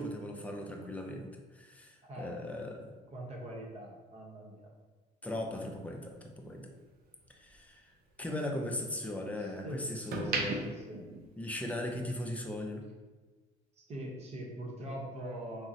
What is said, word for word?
potevano farlo tranquillamente. Eh, Quanta qualità, mamma mia. Troppa, troppa qualità, troppa qualità. Che bella conversazione, eh. Questi Sì, sono sì, sì. gli scenari che i tifosi sognano. Sì, sì, purtroppo